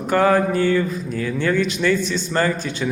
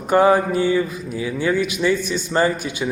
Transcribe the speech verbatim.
днів, ні, ні річниці смерті, чи